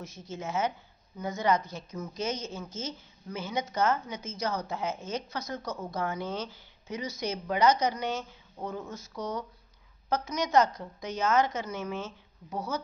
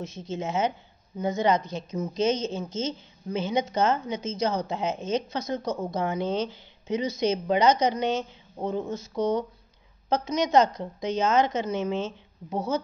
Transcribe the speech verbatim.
खुशी की लहर नज़र आती है, क्योंकि ये इनकी मेहनत का नतीजा होता है। एक फसल को उगाने, फिर उसे बड़ा करने और उसको पकने तक तैयार करने में बहुत